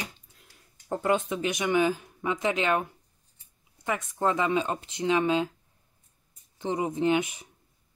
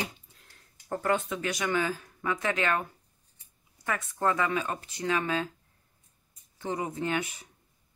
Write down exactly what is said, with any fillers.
Po prostu bierzemy materiał, tak składamy, obcinamy, tu również